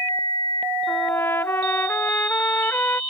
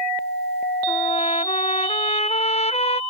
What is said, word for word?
(no speech)